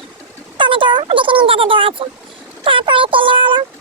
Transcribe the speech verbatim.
tomato দেখে নিন দাদা দেওয়া আছে, তারপরে তেলে